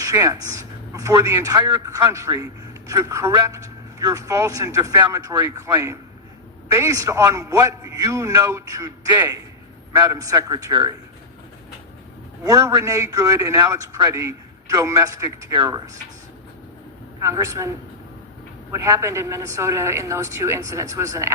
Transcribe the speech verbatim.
chance before the entire country to correct your false and defamatory claim. Based on what you know today, Madam Secretary, were Renee Good and Alex Preddy domestic terrorists? Congressman, what happened in Minnesota in those two incidents was an